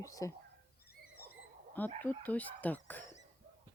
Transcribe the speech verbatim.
Все. А тут ось так.